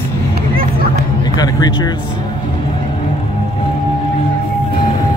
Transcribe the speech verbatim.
Any kind of creatures.